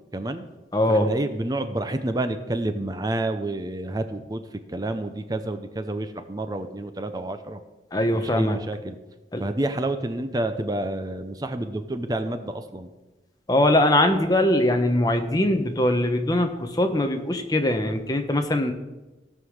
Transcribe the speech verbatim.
كمان. فاحنا اه. ايه بنقعد براحتنا بقى نتكلم معاه وهات وخد في الكلام، ودي كذا ودي كذا، ويشرح مره واثنين وثلاثه وعشره، ايوه مفيش اي فاهمك. مشاكل. فدي حلاوه ان انت تبقى مصاحب الدكتور بتاع الماده اصلا. اه لا انا عندي بقى ال- يعني المعيدين بتوع اللي بيدونا الكورسات ما بيبقوش كده، يعني يمكن انت مثلا